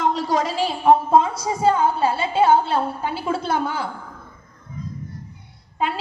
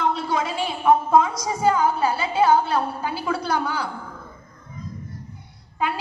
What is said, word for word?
அவங்களுக்கு உடனே அவங்க கான்ஷியஸே ஆகலை, அலர்ட்டே ஆகலை. அவங்களுக்கு தண்ணி கொடுக்கலாமா,